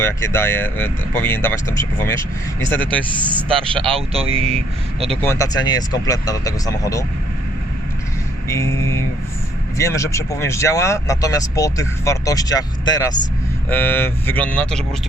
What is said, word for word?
jakie daje, powinien dawać ten przepływomierz. Niestety to jest starsze auto i no, dokumentacja nie jest kompletna do tego samochodu. I wiemy, że przepływomierz działa, natomiast po tych wartościach teraz yy, wygląda na to, że po prostu